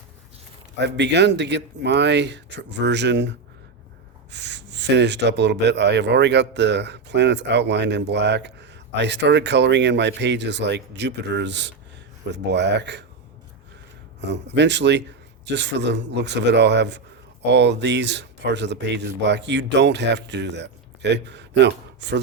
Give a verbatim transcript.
I've begun to get my version finished up a little bit. I have already got the planets outlined in black. I started coloring in my pages like Jupiter's with black. Uh, eventually, just for the looks of it, I'll have all of these parts of the pages black. You don't have to do that, okay? Now, for